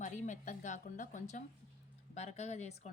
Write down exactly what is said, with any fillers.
మరీ మెత్తగా కాకుండా కొంచెం బరకగా చేసుకోండి.